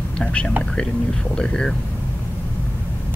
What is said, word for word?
Actually, I'm going to create a new folder here.